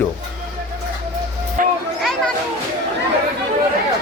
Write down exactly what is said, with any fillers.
ও